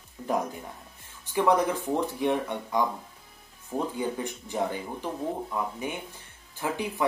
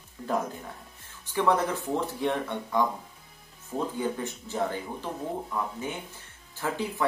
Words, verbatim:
डाल देना है। उसके बाद अगर फोर्थ गियर आप फोर्थ गियर पे जा रहे हो तो वो आपने पैंतीस